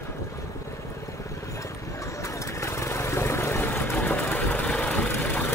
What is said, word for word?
(no speech)